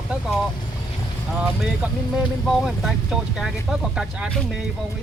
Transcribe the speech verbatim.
tới có mê còn min mê min vong này người ta cho cái cái tới có cạch ai tới mê vong